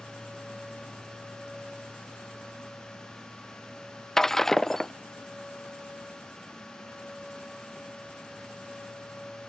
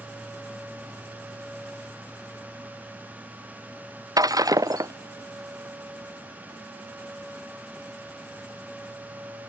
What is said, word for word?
(no speech)